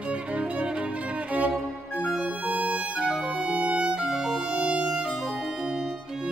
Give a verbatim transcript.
(no speech)